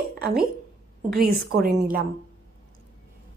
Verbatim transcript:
আমি গ্রিজ করে নিলাম।